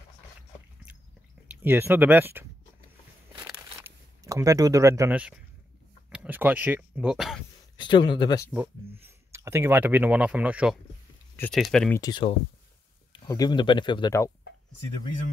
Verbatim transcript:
Yeah, it's not the best compared to the red gunners. It's quite shit, but still not the best. But mm. I think it might have been a one-off. I'm not sure. Just tastes very meaty, so I'll give him the benefit of the doubt. See, the reason